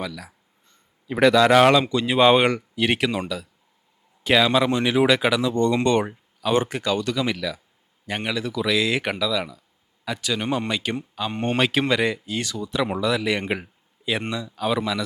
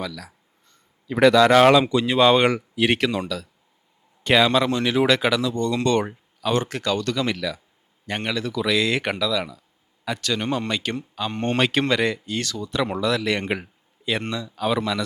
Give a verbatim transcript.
മാത്രമല്ല, ഇവിടെ ധാരാളം കുഞ്ഞുവാവകൾ ഇരിക്കുന്നുണ്ട്. ക്യാമറ മുന്നിലൂടെ കടന്നു പോകുമ്പോൾ അവർക്ക് കൗതുകമില്ല. ഞങ്ങളിത് കുറേ കണ്ടതാണ്. അച്ഛനും അമ്മയ്ക്കും അമ്മൂമ്മയ്ക്കും വരെ ഈ സൂത്രമുള്ളതല്ലേ അങ്കിൾ എന്ന് അവർ മനസ്സിൽ